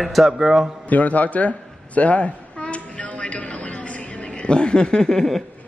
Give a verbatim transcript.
What's up, girl? You wanna talk to her? Say hi. Hi. No, I don't know when I'll see him again.